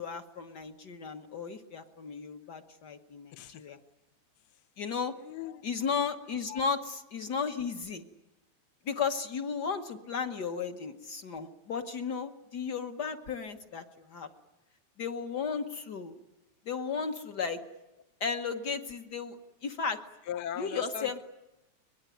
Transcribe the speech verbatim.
you are from Nigerian or if you are from a Yoruba tribe in Nigeria. You know, it's not it's not it's not easy because you will want to plan your wedding small, but you know the Yoruba parents that you have, they will want to they will want to like elongate it. They will, in fact, Yeah, I you understand. yourself